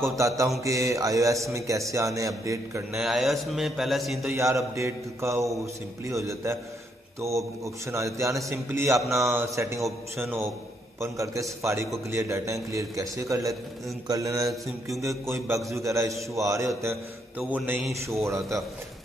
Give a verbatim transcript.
आपको बताता हूँ कि आईओएस में कैसे आने अपडेट करना है। आईओएस में पहला सीन तो यार अपडेट का वो सिंपली हो जाता है, तो ऑप्शन आ जाते हैं। यानी सिंपली अपना सेटिंग ऑप्शन ओपन करके सफारी को क्लियर डाटा क्लियर कैसे कर ले कर लेना, क्योंकि कोई बग्स वगैरह इशू आ रहे होते हैं तो वो नहीं शो हो रहा था।